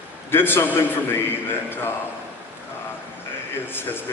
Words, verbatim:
did something for me that uh, uh, is, has been